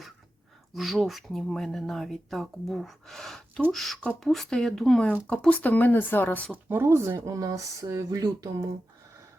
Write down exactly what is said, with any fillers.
В жовтні в мене навіть так був. Тож капуста, я думаю, капуста в мене зараз, от морози у нас в лютому